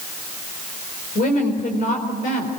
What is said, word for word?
Women could not defend.